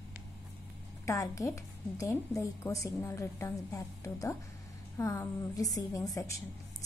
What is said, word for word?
target, then the echo signal returns back to the um, receiving section.